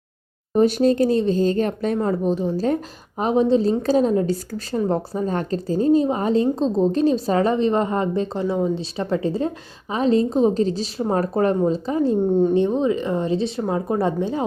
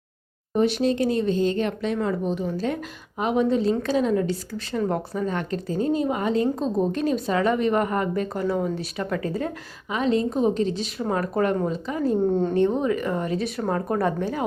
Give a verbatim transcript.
ಯೋಜನೆಗೆ ನೀವು ಹೇಗೆ ಅಪ್ಲೈ ಮಾಡ್ಬೋದು ಅಂದರೆ ಆ ಒಂದು ಲಿಂಕನ್ನು ನಾನು ಡಿಸ್ಕ್ರಿಪ್ಷನ್ ಬಾಕ್ಸ್ನಲ್ಲಿ ಹಾಕಿರ್ತೀನಿ. ನೀವು ಆ ಲಿಂಕಿಗೆ ಹೋಗಿ ನೀವು ಸರಳ ವಿವಾಹ ಆಗಬೇಕು ಅನ್ನೋ ಒಂದು ಇಷ್ಟಪಟ್ಟಿದ್ರೆ ಆ ಲಿಂಕಿಗೆ ಹೋಗಿ ರಿಜಿಸ್ಟರ್ ಮಾಡ್ಕೊಳ್ಳೋ ಮೂಲಕ ನಿಮ್ಮ ನೀವು ರಿಜಿಸ್ಟರ್ ಮಾಡ್ಕೊಂಡಾದ್ಮೇಲೆ